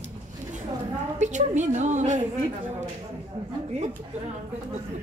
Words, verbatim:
Picture me, no.